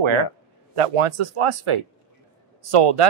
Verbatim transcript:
yeah. that wants this phosphate. So that's